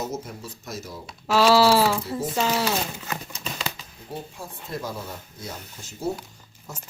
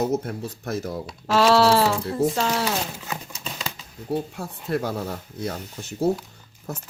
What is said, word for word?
하고 뱀부 스파이더하고 아, 한 쌍. 그리고 파스텔 바나나 이 암컷이고 파스텔